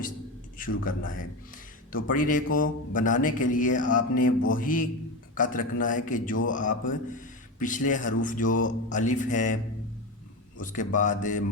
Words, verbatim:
शुरू करना है। तो पड़ी रे को बनाने के लिए आपने वही कत रखना है कि जो आप पिछले हरूफ जो अलिफ है, उसके बाद